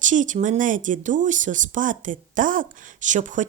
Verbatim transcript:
Вчіть мене, дідусю, спати так, щоб хоч